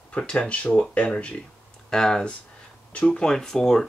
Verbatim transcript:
potential energy as two point four